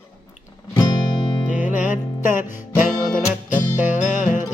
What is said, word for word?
(no speech)